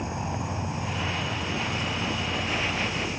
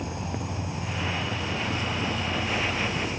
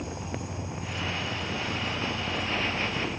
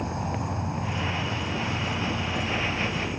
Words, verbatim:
(no speech)